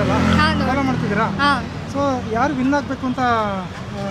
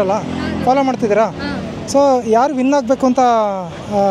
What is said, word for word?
Follow ಮಾಡ್ತಿದ್ದೀರಾ? So ಯಾರು win ಆಗಬೇಕು ಅಂತ